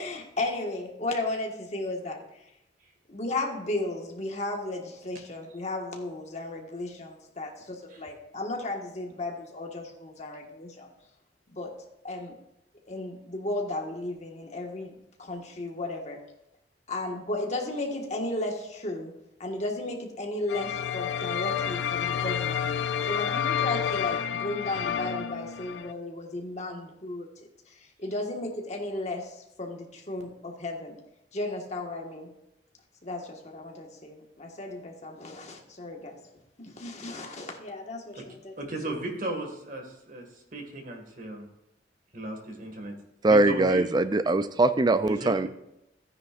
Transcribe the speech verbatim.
Anyway, what I wanted to say was that we have bills, we have legislation, we have rules and regulations that sort of like, I'm not trying to say the Bible is all just rules and regulation, but um in the world that we live in, in every country, whatever. And but it doesn't make it any less true, and it doesn't make it any less from directly from the government. So when people try to like bring down the Bible by saying, well, it was a man who wrote it, it doesn't make it any less from the throne of heaven. Do you understand what I mean? So that's just what I wanted to say. I said it better, but sorry, guys. Yeah, that's what you did. Okay, so Victor was uh, uh, speaking until he lost his internet. Sorry, guys. I did. I was talking that whole time.